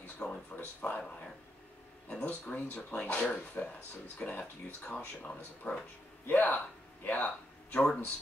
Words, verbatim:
He's going for his five iron. And those greens are playing very fast, so he's going to have to use caution on his approach. Yeah, yeah. Jordan's